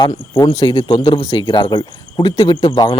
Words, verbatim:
Phone செய்து தொந்தரவு செய்கிறார்கள். குடித்துவிட்டு வாங்கினால்